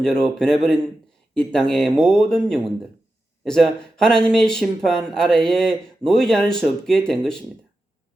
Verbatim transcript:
존재로 변해버린 이 땅의 모든 영혼들, 그래서 하나님의 심판 아래에 놓이지 않을 수 없게 된 것입니다.